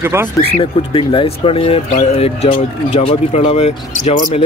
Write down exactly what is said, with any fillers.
के पास इसमें कुछ बिग लाइन्स पड़े हैं, एक जावा जावा भी पड़ा हुआ है। जावा में